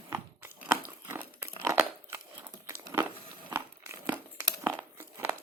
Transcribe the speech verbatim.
(no speech)